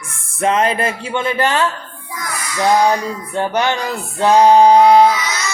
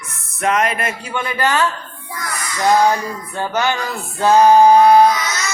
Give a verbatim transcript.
যা, এটা কি বলে? এটা জালিম জবর যা।